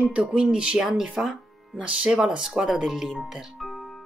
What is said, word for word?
centoquindici anni fa nasceva la squadra dell'Inter.